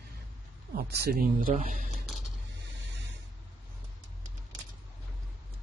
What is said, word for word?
od cylindra.